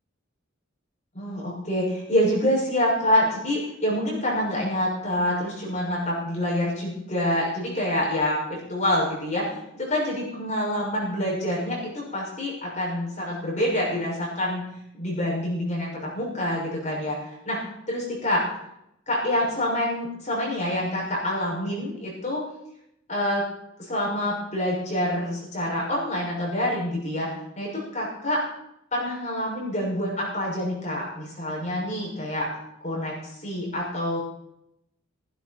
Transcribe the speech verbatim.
Oh, oke. Iya juga sih ya, Kak. Jadi, ya mungkin karena nggak nyata, terus cuma natap di layar juga, jadi kayak ya virtual gitu ya. Itu kan jadi pengalaman belajarnya itu pasti akan sangat berbeda dirasakan dibanding dengan yang tatap muka gitu kan ya. Nah, terus nih Kak, Kak yang selama yang selama ini ya yang Kakak alamin itu, eee, selama belajar secara online atau daring gitu ya. Nah itu Kakak pernah ngalamin gangguan apa aja nih, Kak? Misalnya nih kayak koneksi atau